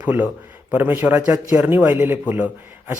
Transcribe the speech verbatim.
फुलं, परमेश्वराच्या चरणी वाहिलेले फुलं, अशा